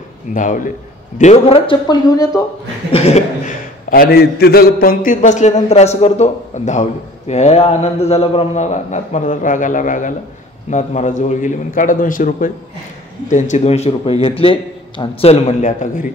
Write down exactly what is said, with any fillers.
धावले. देवघरात चप्पल घेऊन येतो आणि तिथं पंक्तीत बसल्यानंतर असं करतो, धावले. हे आनंद झाला ब्राह्मणाला. नाथ महाराज रागाला रागाला नाथ महाराज जवळ गेले, म्हणजे काढा दोनशे रुपये. त्यांचे दोनशे रुपये घेतले आणि चल म्हणले आता घरी.